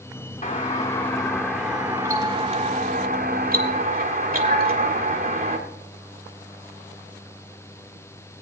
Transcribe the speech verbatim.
(no speech)